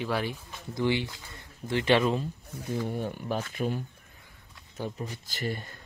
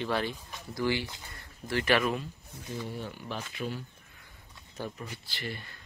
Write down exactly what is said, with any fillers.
একটি বাড়ি, দুই দুইটা রুম, বাথরুম, তারপর হচ্ছে